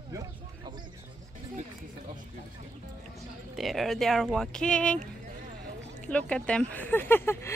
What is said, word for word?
There they are walking. Look at them.